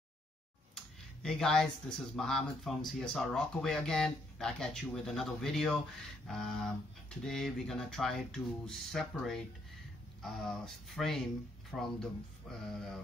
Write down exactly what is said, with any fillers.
Hey guys, this is Mohammed from C S R Rockaway again, back at you with another video. Um, today we're gonna try to separate uh, frame from the uh,